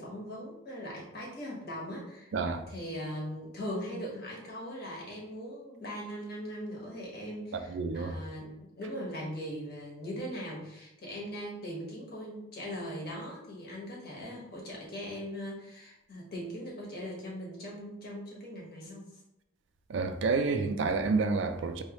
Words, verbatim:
phỏng vấn lại tái ký hợp đồng á, Dạ. thì, ờ, thường hay được hỏi câu á là "Em muốn ba năm, năm năm nữa thì em, Làm gì, đúng không? ờ đúng rồi, làm gì và như thế nào?" Thì em đang tìm kiếm câu trả lời đó, thì anh có thể hỗ trợ cho em, ơ, ờ, tìm kiếm được câu trả lời cho mình trong trong trong cái ngành này hông? Ờ, cái hiện tại là em đang là project